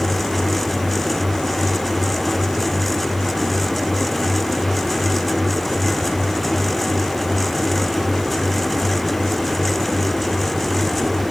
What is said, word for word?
(no speech)